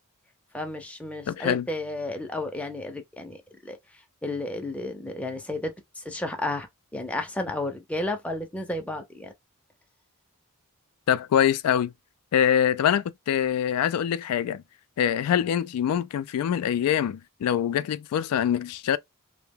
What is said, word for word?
فمش طب مسألة حلو. الأو يعني الر يعني ال ال ال ال يعني السيدات بتشرح أح يعني أحسن أو الرجالة، فالاتنين زي بعض يعني. طب كويس أوي. آه طب أنا كنت آه عايز أقول لك حاجة. آه هل أنت ممكن في يوم من الأيام لو جات لك فرصة إنك تشتغلي